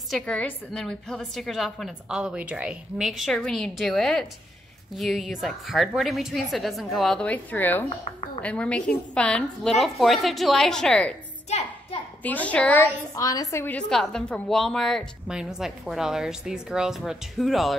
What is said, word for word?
stickers, and then we peel the stickers off when it's all the way dry. Make sure when you do it, you use like cardboard in between so it doesn't go all the way through. And we're making fun little fourth of July shirts. These shirts, honestly, we just got them from Walmart. Mine was like four dollars. These girls were two dollars.